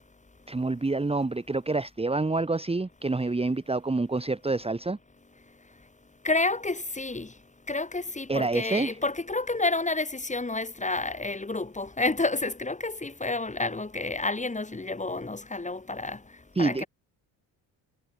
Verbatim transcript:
se me olvida el nombre, creo que era Esteban o algo así, que nos había invitado como un concierto de salsa. Creo que sí, creo que sí, porque, ¿era ese? Porque creo que no era una decisión nuestra el grupo, entonces creo que sí fue algo que alguien nos llevó, nos jaló para, sí, para que...